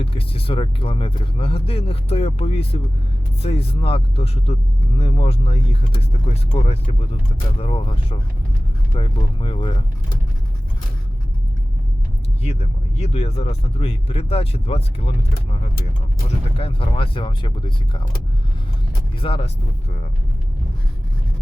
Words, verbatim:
швидкості сорок кілометрів на годину, хто я повісив цей знак, то що тут не можна їхати з такої скорості, бо тут така дорога, що дай Бог милує. Їдемо. Їду я зараз на другій передачі двадцять кілометрів на годину. Може така інформація вам ще буде цікава. І зараз тут